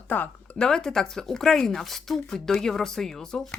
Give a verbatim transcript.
Так, давайте так, Україна вступить до Євросоюзу.